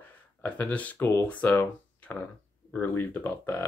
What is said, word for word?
I finished school, so kind of relieved about that.